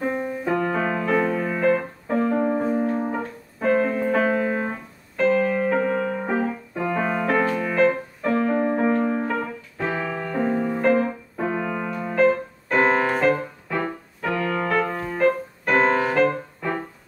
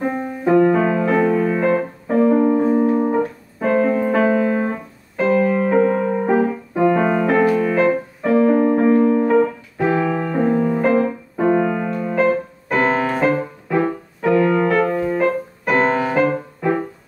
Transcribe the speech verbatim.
(no speech)